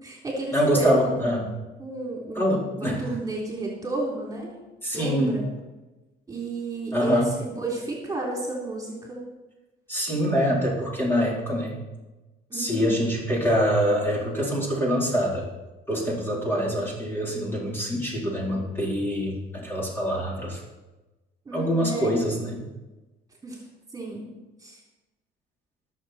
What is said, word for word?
É que eles Ah, fizeram gostava. Ah, um, um- fala. uma turnê de retorno, né? Lembra? Sim, E aham. eles modificaram essa música. Sim, né? Até porque na época, né? Se a Uhum. gente pegar a época que essa música foi lançada, para os tempos atuais, eu acho que assim não tem muito sentido, né? Manter aquelas palavras, Uhum, algumas é, coisas, né? sim.